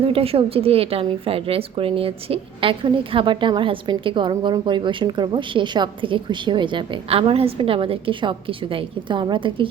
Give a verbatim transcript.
দুইটা সবজি দিয়ে এটা আমি ফ্রাইড রাইস করে নিয়েছি। এখন এই খাবারটা আমার হাজবেন্ডকে গরম গরম পরিবেশন করব, সে সব থেকে খুশি হয়ে যাবে। আমার হাজবেন্ড আমাদেরকে সব কিছু দেয়, কিন্তু আমরা তাকে